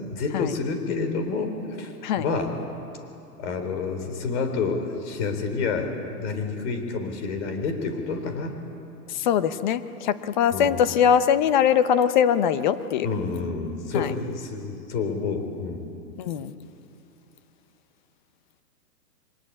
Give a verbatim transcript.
是とはい。するけれども、はい。まあ、あの、その後、幸せにはなりにくいかもしれないねっていうことかな。そうですね。ひゃくパーセントうん。幸せになれる可能性はないよっていう。うんうん。そう、はい。そうそう思う。うん。うん。